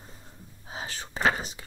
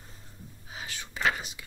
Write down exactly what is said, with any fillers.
Super, parce que